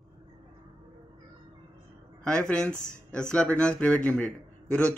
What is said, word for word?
hi friends, ఎస్లా technology private limited ఈరోజు